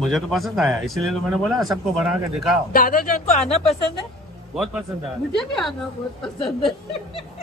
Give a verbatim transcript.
मुझे तो पसंद आया, इसीलिए तो मैंने बोला सबको बना के दिखाओ। दादा जान को आना पसंद है? बहुत पसंद है। मुझे भी आना बहुत पसंद है।